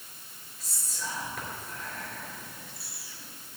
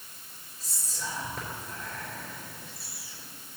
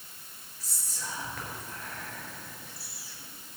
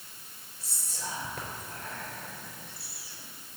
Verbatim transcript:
Submerge.